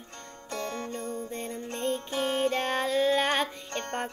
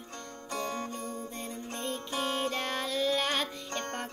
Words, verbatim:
Better know that I make it out alive if I